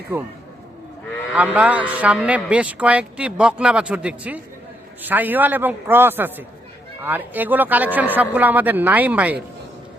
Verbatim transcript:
আমরা সামনে বেশ কয়েকটি বকনা বাছুর দেখছি, শাহিওয়াল এবং ক্রস আছে। আর এগুলো কালেকশন সবগুলো আমাদের নাইম ভাইয়ের।